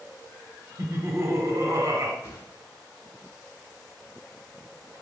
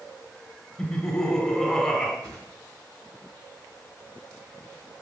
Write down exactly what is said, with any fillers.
(no speech)